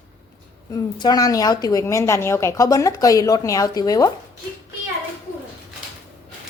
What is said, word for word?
ચણાની આવતી હોય મેંદાની, એવું કાંઈ ખબર નથી કઈ લોટની આવતી હોય. હો